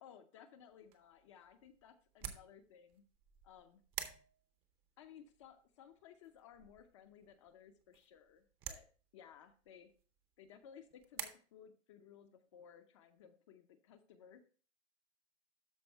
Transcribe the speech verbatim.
Oh, definitely not. Yeah, I think that's another thing. Um, I mean, so, some places are more friendly than others for sure, but yeah, they they definitely stick to the food food rules before trying to please the customer.